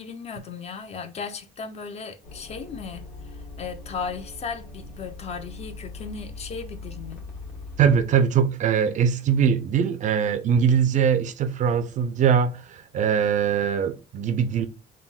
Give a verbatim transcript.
Bilmiyordum ya. Ya gerçekten böyle şey mi? E, tarihsel bir böyle tarihi kökeni şey bir dil mi? Tabii tabii çok e, eski bir dil. E, İngilizce, işte Fransızca e, gibi dil.